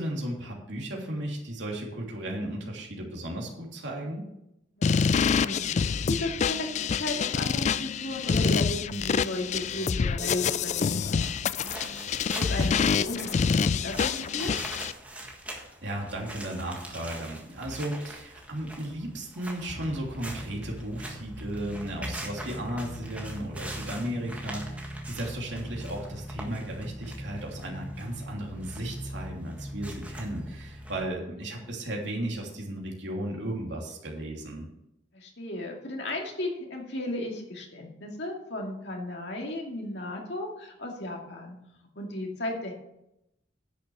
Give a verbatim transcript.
Denn so 'n paar Bücher für mich, die solche kulturellen Unterschiede besonders gut zeigen? Diese Gerechtigkeit in anderen Kulturen oder lässt die solche kulturellen Unterschiede? Ja, danke der Nachfrage. Also, am liebsten schon so konkrete Buchtitel, ne, aus so was wie Asien oder Südamerika, die selbstverständlich auch das Thema Gerechtigkeit aus einer ganz anderen Sicht zeigen, als wir sie kennen. Weil ich habe bisher wenig aus diesen Regionen irgendwas gelesen. Verstehe. Für den Einstieg empfehle ich Geständnisse von Kanai Minato aus Japan und die Zeit der